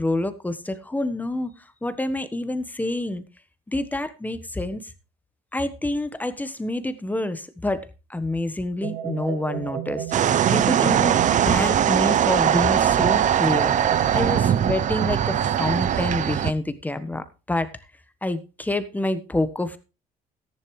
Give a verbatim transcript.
Roller coaster. Oh no, what am I even saying? Did that make sense? I think I just made it worse, but amazingly, no one noticed. People even thanked me for being so clear. I was sweating like a fountain behind the camera, but I kept my poker